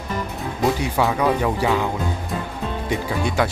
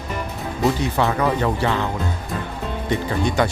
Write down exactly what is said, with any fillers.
บูธทีฟ้าก็ยาวๆเลยนะติดกับฮิตา